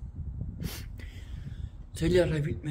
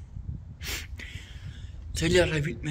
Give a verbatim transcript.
Telera bitme.